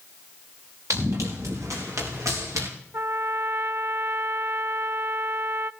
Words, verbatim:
(no speech)